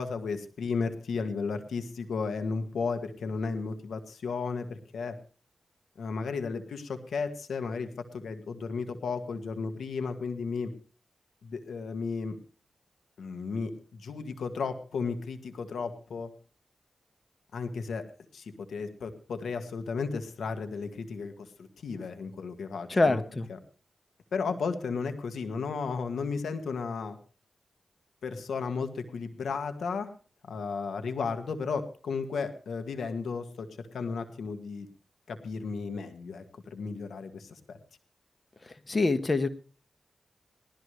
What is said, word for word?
cosa, vuoi esprimerti a livello artistico e non puoi perché non hai motivazione, perché eh, magari delle più sciocchezze, magari il fatto che ho dormito poco il giorno prima, quindi mi, de- eh, mi, mi giudico troppo, mi critico troppo, anche se sì, potrei, po- potrei assolutamente estrarre delle critiche costruttive in quello che faccio, no? Certo. Perché... Però a volte non è così, non ho- non mi sento una persona molto equilibrata uh, a riguardo, però comunque uh, vivendo sto cercando un attimo di capirmi meglio, ecco, per migliorare questi aspetti. Sì, cioè, cer-